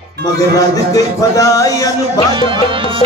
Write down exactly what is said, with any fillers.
मगर रात गई फदायन बाद